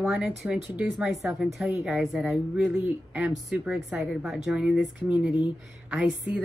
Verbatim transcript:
I wanted to introduce myself and tell you guys that I really am super excited about joining this community. I see